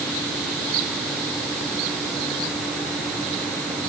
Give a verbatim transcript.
(no speech)